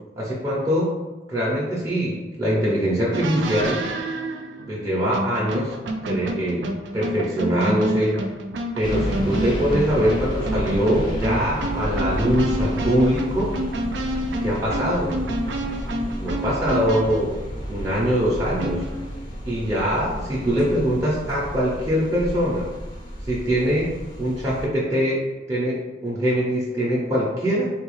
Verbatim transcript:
¿Hace cuánto? Realmente sí, la inteligencia artificial pues lleva años cre- eh, perfeccionándose, pero si tú te pones a ver cuando salió ya a la luz, al público, ¿qué ha pasado? No ha pasado un año, dos años. Y ya, si tú le preguntas a cualquier persona, si tiene un chat G P T, tiene un Géminis, tiene cualquier